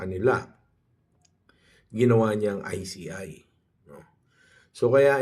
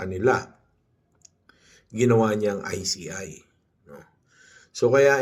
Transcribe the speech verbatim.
kanila. Ginawa niyang I C I. No? So kaya